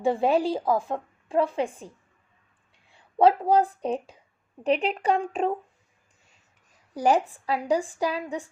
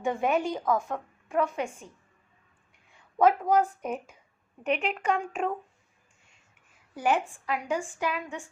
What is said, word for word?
The Valley of a Prophecy. What was it? Did it come true? Let's understand this